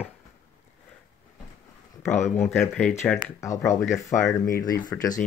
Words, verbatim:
Probably won't get a paycheck. I'll probably get fired immediately for just